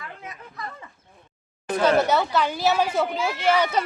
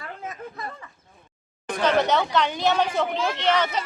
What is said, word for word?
તો બતાવો કાલની અમારી છોકરીઓ કે